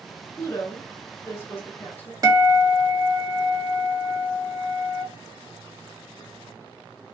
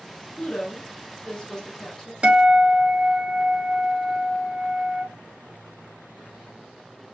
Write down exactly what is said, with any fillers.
Pluto is supposed to catch it.